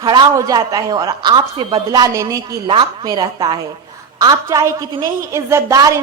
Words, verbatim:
खड़ा हो जाता है और आपसे बदला लेने की लाख में रहता है। आप चाहे कितने ही इज्जतदार